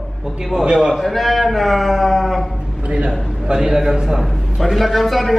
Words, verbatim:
Oke, Bos. Oke, Bos. And then uh Vanilla. Vanilla Gamsa. Vanilla Gamsa dengan